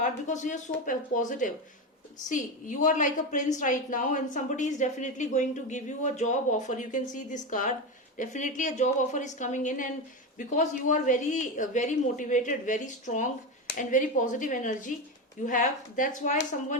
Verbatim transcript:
Not because you are so positive. See, you are like a prince right now and somebody is definitely going to give you a job offer. You can see this card. Definitely a job offer is coming in, and because you are very, uh, very motivated, very strong and very positive energy you have, that's why someone